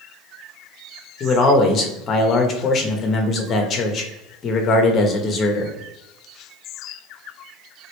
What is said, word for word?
He would always, by a large portion of the members of that church, be regarded as a deserter.